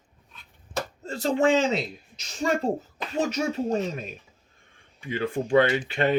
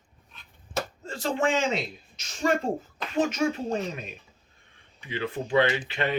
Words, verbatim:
It's a whammy. Triple, quadruple whammy. Beautiful braided cape.